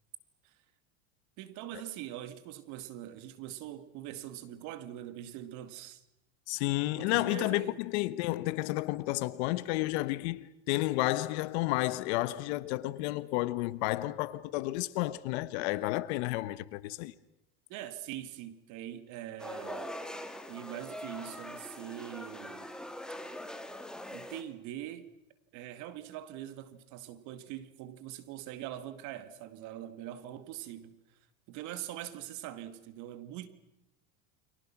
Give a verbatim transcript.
Então, mas assim, ó, a gente começou conversando, a gente começou conversando sobre código, né? Depois a gente teve para outros, Sim, outras não, e ideias, também porque né? tem, tem, tem a questão da computação quântica e eu já vi que tem linguagens que já estão mais, eu acho que já, já estão criando código em Python para computadores quânticos, né? Já, aí vale a pena realmente aprender isso aí. É, sim, sim, tem. é, E mais do que isso, é você entender é, realmente a natureza da computação quântica e como que você consegue alavancar ela, sabe? Usar ela da melhor forma possível. Porque não é só mais processamento, entendeu? É muito.